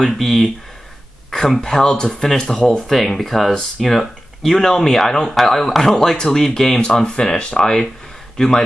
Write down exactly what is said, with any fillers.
would be compelled to finish the whole thing because, you know, you know me, I don't I, I don't like to leave games unfinished. I do my